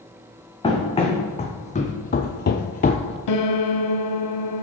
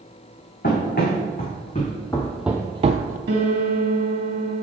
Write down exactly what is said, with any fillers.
(no speech)